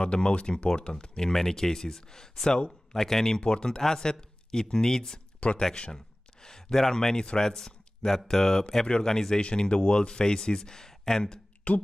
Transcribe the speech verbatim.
not the most important in many cases. So, like any important asset, it needs protection. There are many threats that uh, every organization in the world faces, and to